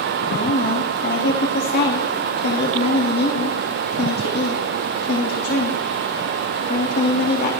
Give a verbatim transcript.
I don't know, but I hear people say, plenty of money and eating, plenty to eat, plenty to drink, and plenty of money back